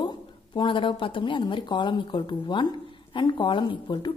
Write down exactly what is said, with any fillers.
போன தடவை பார்த்தோம்னா அந்த மாதிரி column equal to one and column equal to